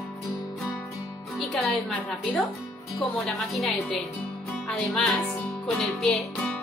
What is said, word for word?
y cada vez más rápido, como la máquina de tren. Además, con el pie